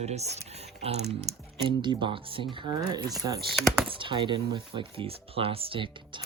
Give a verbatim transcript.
noticed um, in deboxing her is that she is tied in with like these plastic